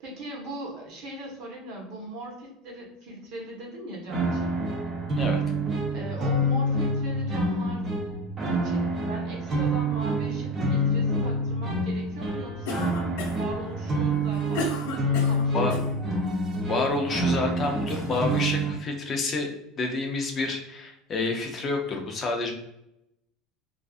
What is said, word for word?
Peki bu şeyi de sorayım da bu mor filtreli, filtreli dedin ya cam için. Evet. Ee, o mor filtreli camlar için ben ekstradan mavi ışık filtresi taktırmam gerekiyor mu yoksa varoluşu zaten Var, kapsıyor mu? varoluşu zaten budur. Mavi ışık filtresi dediğimiz bir e, filtre yoktur. Bu sadece